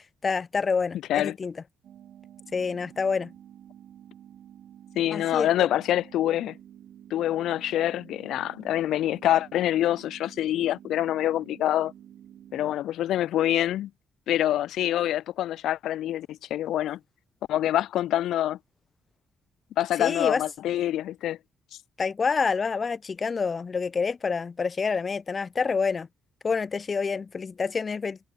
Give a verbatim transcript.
Está, está re bueno, claro. Es distinto. Sí, no, está bueno. Sí, no, Así hablando es. de parciales, tuve, tuve uno ayer que nada, también venía, estaba re nervioso yo hace días porque era uno medio complicado. Pero bueno, por suerte me fue bien. Pero sí, obvio, después cuando ya aprendí decís, che, que bueno, como que vas contando, vas sacando Sí, vas, materias, ¿viste? tal cual, vas, vas achicando lo que querés para, para llegar a la meta. No, está re bueno. Qué bueno que te ha ido bien. Felicitaciones, Fel.